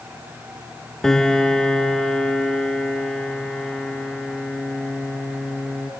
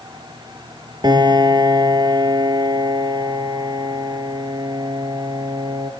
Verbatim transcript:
(no speech)